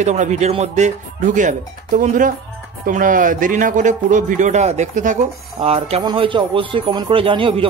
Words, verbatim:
তোমরা ভিডিওর মধ্যে ঢুকে যাবে। তো বন্ধুরা তোমরা দেরি না করে পুরো ভিডিওটা দেখতে থাকো, আর কেমন হয়েছে অবশ্যই কমেন্ট করে জানিও। ভিডিও